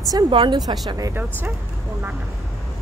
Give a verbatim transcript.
আচ্ছা বন্ডেল ফ্যাশন, এটা হচ্ছে ওড়নাটা।